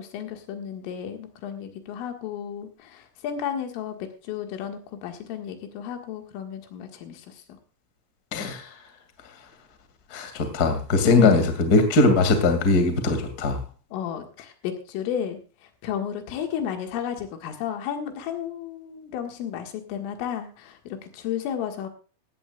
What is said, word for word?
못생겼었는데 뭐 그런 얘기도 하고, 생강에서 맥주 늘어놓고 마시던 얘기도 하고 그러면 정말 재밌었어. 좋다. 그 생간에서 그 맥주를 마셨다는 그 얘기부터가 좋다. 어, 맥주를 병으로 되게 많이 사가지고 가서 한, 한 병씩 마실 때마다 이렇게 줄 세워서